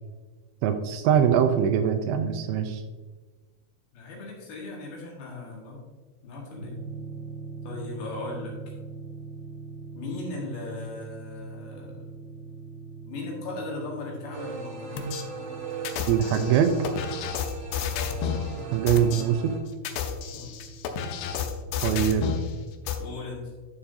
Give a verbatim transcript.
طب بتستعجل أوي في الإجابات يعني، بس ماشي. هيبقى ليك سريعا يا باشا، احنا الله نعطل ليه. طيب اقول لك، مين ال مين القائد اللي دمر الكعبة بالمجرين؟ الحجاج. الحجاج بن يوسف. طيب. قول انت.